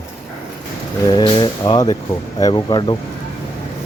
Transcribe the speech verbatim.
ਇਹ ਆਹ ਦੇਖੋ ਐਵੋਕਾਡੋ